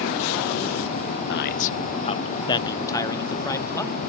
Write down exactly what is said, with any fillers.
Nice. How did that make retiring from private fun?